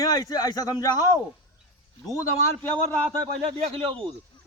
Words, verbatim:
ऐसे ऐसा समझाओ, दूध हमारे पेवर रहा था, पहले देख लियो दूध।